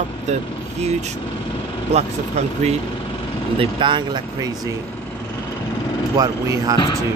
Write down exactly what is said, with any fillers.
up the huge blocks of concrete and they bang like crazy. What we have to